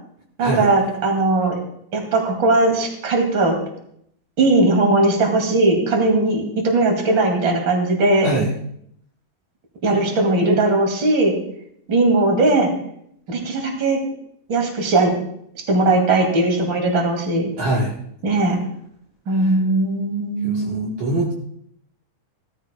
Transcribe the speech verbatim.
なんか、あの、やっぱここはしっかりといい日本語にしてほしい、金に糸目がつけないみたいな感じではい。やる人もいるだろうし、ビンゴでできるだけ安くしあいしてもらいたいっていう人もいるだろうし、はい。ねえ。うーけど、その、ん。どの